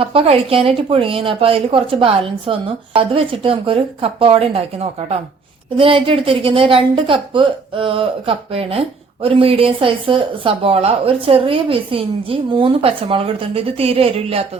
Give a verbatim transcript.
കപ്പ കഴിക്കാനായിട്ട് പുഴുങ്ങിയത്. അപ്പൊ അതിൽ കുറച്ച് ബാലൻസ് വന്നു. അത് വെച്ചിട്ട് നമുക്കൊരു കപ്പ വട ഉണ്ടാക്കി നോക്കാം കേട്ടോ. ഇതിനായിട്ട് എടുത്തിരിക്കുന്നത് രണ്ട് കപ്പ് കപ്പയാണ്, ഒരു മീഡിയം സൈസ് സബോള, ഒരു ചെറിയ പീസ് ഇഞ്ചി, മൂന്ന് പച്ചമുളക് എടുത്തിട്ടുണ്ട്. ഇത് തീരെ എരിവില്ലാത്തത്.